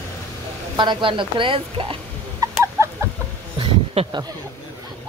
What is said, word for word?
Para cuando crezca.